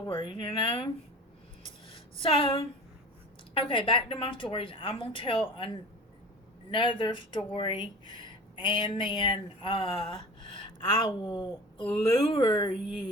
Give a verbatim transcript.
story, you know? So, okay, back to my stories. I'm going to tell an- another story, and then uh, I will lure you